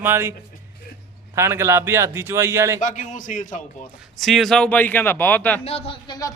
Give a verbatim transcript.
ਮਾਲੀ ਥਣ ਗੁਲਾਬੀ ਆਦੀ ਚਵਾਈ ਵਾਲੇ ਬਾਕੀ ਉਹ ਸੀਲ ਸਾਊ ਬਹੁਤ ਸੀਲ ਸਾਊ ਬਾਈ ਕਹਿੰਦਾ ਬਹੁਤ ਆ